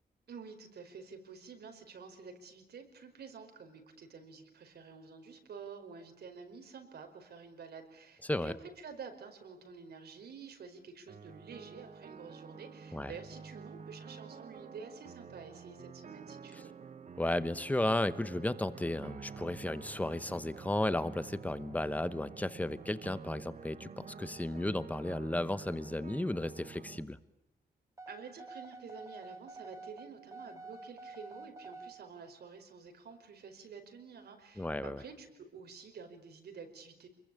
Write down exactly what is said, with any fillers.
Oui, tout à fait, c'est possible, hein, si tu rends ces activités plus plaisantes, comme écouter ta musique préférée en faisant du sport ou inviter un ami sympa pour faire une balade. C'est Et puis vrai. après, tu adaptes hein, selon ton énergie, choisis quelque chose de léger après une grosse journée. Ouais. D'ailleurs, si tu veux, on peut chercher ensemble une idée assez sympa à essayer cette semaine si tu veux. Ouais, bien sûr, hein. Écoute, je veux bien tenter, hein. Je pourrais faire une soirée sans écran et la remplacer par une balade ou un café avec quelqu'un, par exemple. Mais tu penses que c'est mieux d'en parler à l'avance à mes amis ou de rester flexible? À vrai dire, prévenir tes amis à l'avance, ça va t'aider notamment à bloquer le créneau et puis en plus, ça rend la soirée sans écran plus facile à tenir, hein. Ouais, ouais, ouais. Après, tu peux aussi garder des idées d'activités